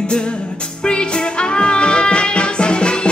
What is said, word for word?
The preacher I